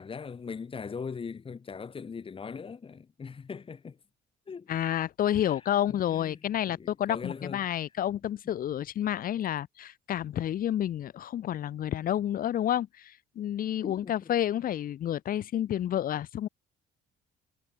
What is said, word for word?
cảm giác là mình trải rồi thì không- chả có chuyện gì để nói nữa. À, tôi hiểu các ông rồi. Cái này là tôi có Có đọc nghĩa một là cái không. bài các ông tâm sự ở trên mạng ấy, là cảm thấy như mình không còn là người đàn ông nữa đúng không? Đi uống cà phê cũng phải ngửa tay xin tiền vợ à? Xong